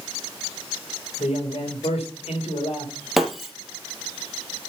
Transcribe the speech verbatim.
The young man burst into a laugh.